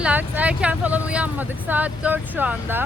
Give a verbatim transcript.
Erken falan uyanmadık. Saat dört şu anda.